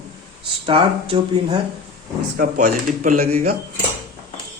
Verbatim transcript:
start जो pin है इसका पॉजिटिव पर लगेगा